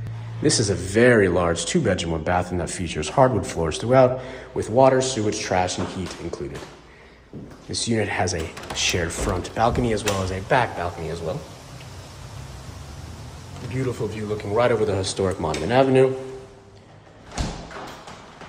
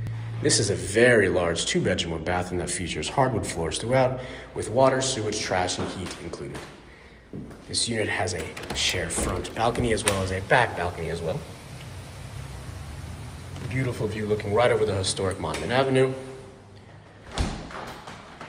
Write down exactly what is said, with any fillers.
This is a very large two-bedroom with bathroom that features hardwood floors throughout, with water, sewage, trash, and heat included. This unit has a shared front balcony as well as a back balcony as well. Beautiful view looking right over the historic Monument Avenue.